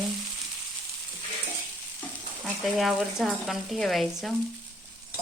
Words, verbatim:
आता यावर झाकण ठेवायचं